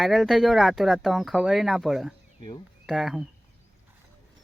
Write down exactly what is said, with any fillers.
Viral થઈ જાવ રાતો રાત તો ખબર ના પડે. એવું તા હું